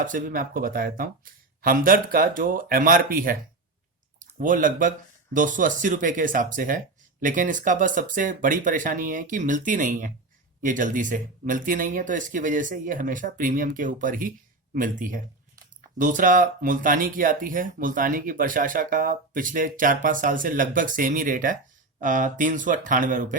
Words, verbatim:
से भी मैं आपको बता देता हूँ। हमदर्द का जो एमआरपी है वो लगभग दो सौ अस्सी रुपये के हिसाब से है, लेकिन इसका बस सबसे बड़ी परेशानी है कि मिलती नहीं है, ये जल्दी से मिलती नहीं है, तो इसकी वजह से ये हमेशा प्रीमियम के ऊपर ही मिलती है। दूसरा मुल्तानी की आती है। मुल्तानी की बर्शाशा का पिछले चार पाँच साल से लगभग सेम ही रेट है, तीन सौ अट्ठानवे रुपये